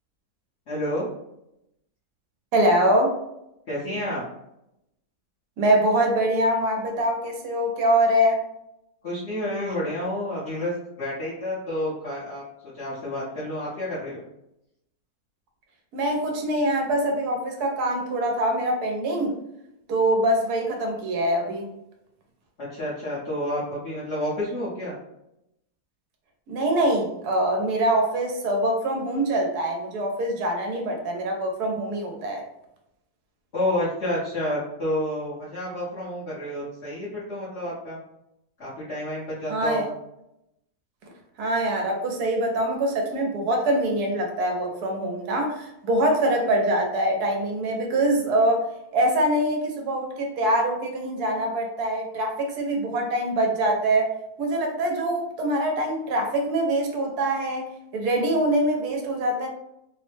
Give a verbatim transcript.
Hello. Hello. कैसी हैं आप? मैं बहुत बढ़िया हूँ, आप बताओ कैसे हो, क्या हो रहा है? कुछ नहीं, मैं भी बढ़िया हूँ। अभी बस बैठे ही था तो का, आप सोचा आपसे बात कर लूँ। आप क्या कर रही हो? मैं कुछ नहीं यार, बस अभी ऑफिस का काम थोड़ा था मेरा पेंडिंग, तो बस वही खत्म किया है अभी। अच्छा अच्छा, तो आप अभी मतलब ऑफिस में हो क्या? नहीं नहीं, अ, मेरा ऑफिस वर्क फ्रॉम होम चलता है, मुझे ऑफिस जाना नहीं पड़ता है, मेरा वर्क फ्रॉम होम ही होता है। ओह अच्छा अच्छा, तो अच्छा आप वर्क फ्रॉम होम कर रहे हो, सही है फिर तो। मतलब आपका काफी टाइम वाइम बच जाता हाँ। होगा। हाँ यार, आपको सही बताऊं, मेरे को सच में बहुत कन्वीनियंट लगता है वर्क फ्रॉम होम ना। बहुत फर्क पड़ जाता है टाइमिंग में, बिकॉज ऐसा नहीं है कि सुबह उठ के तैयार होके कहीं जाना पड़ता है, ट्रैफिक से भी बहुत टाइम बच जाता है। मुझे लगता है जो तुम्हारा टाइम ट्रैफिक में वेस्ट होता है, रेडी होने में वेस्ट हो जाता है,